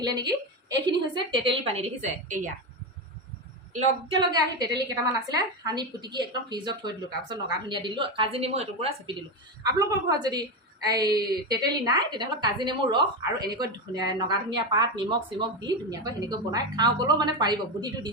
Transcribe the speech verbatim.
দিলে নেকি এইখিনি হৈছে তেতেলী পানী দেখিছে এয়া লগে লগে আহি তেতেলী কেইটামান আছিলে হানি পুটিকি একদম ফ্ৰিজত থৈ দিলোঁ তাৰপিছত নগা ধনিয়া দিলোঁ কাজি নেমু এটুকুৰা চেপি দিলোঁ আপোনালোকৰ ঘৰত যদি এই তেতেলী নাই তেতিয়াহ'লে কাজি নেমু ৰস আৰু এনেকৈ নগা ধনিয়া পাত নিমখ চিমখ দি ধুনীয়াকৈ সেনেকৈ বনাই খাওঁ ক'লেও মানে পাৰিব বুদ্ধিটো দি